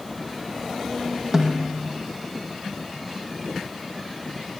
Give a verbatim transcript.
(no speech)